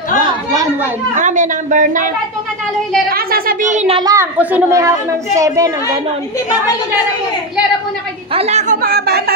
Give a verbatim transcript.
one, one. Ah, may number na. Ah, sasabihin na lang kung sino may hawak ng seven, ang ganon. Hindi ba, hilera mo na kayo dito. Hala ko mga bata.